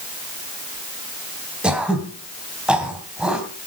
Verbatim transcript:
(no speech)